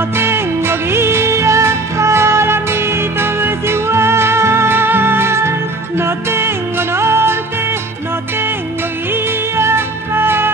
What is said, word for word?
tengo guía, para mí todo es igual. No tengo norte, no tengo guía.